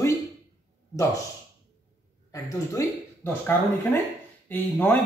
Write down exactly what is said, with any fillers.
দুই দশ, এক দশ দুই দশ, কারণ এখানে এই নয়